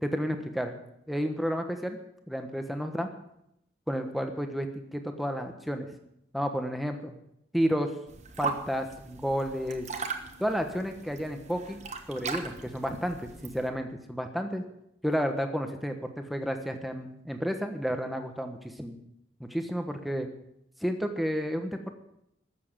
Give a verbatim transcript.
Te termino de explicar. Hay un programa especial que la empresa nos da, con el cual pues yo etiqueto todas las acciones. Vamos a poner un ejemplo. Tiros, faltas, goles, todas las acciones que hayan en hockey sobre hielo, que son bastantes, sinceramente, son bastantes. Yo la verdad conocí este deporte fue gracias a esta empresa y la verdad me ha gustado muchísimo, muchísimo porque siento que es un deporte